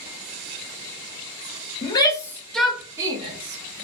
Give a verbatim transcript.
Mister Penis.